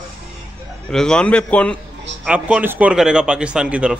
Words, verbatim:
रिजवान भाई कौन आप कौन स्कोर करेगा पाकिस्तान की तरफ